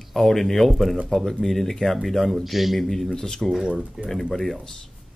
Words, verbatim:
out in the open in a public meeting. It can't be done with Jamie meeting with the school or yeah. anybody else.